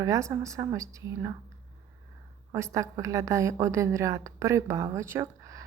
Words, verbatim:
Пров'язуємо самостійно. Ось так виглядає один ряд прибавочок.